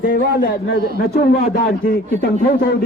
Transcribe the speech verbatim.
Dewa la na chungwa dan ki kitang thau thau